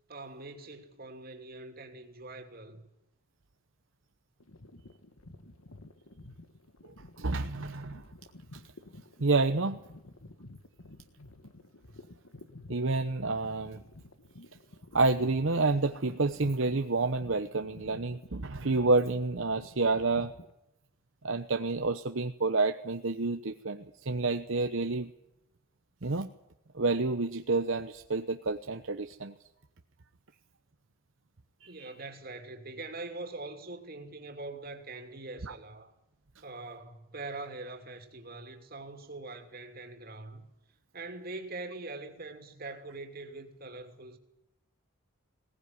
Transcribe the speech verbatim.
uh, makes it convenient and enjoyable. Yeah, you know, even um, I agree, you know, and the people seem really warm and welcoming. Learning few words in uh, Sierra and Tamil, also being polite, make the use different. It seems like they really, you know, value visitors and respect the culture and traditions. Yeah, that's right, Ritik. And I was also thinking about the Candy Asala uh, Parahera festival. It sounds so vibrant and grand. And they carry elephants decorated with colorful